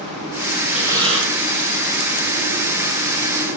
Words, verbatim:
(no speech)